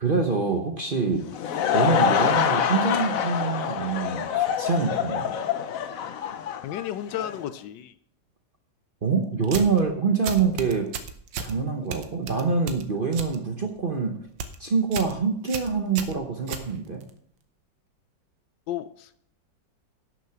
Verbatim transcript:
그래서 혹시 너는 여행을 혼자 하는 편이야? 아니면 같이 하는 편이야? 당연히 혼자 하는 거지. 어? 여행을 혼자 하는 게 당연한 거라고? 나는 여행은 무조건 친구와 함께 하는 거라고 생각했는데. 또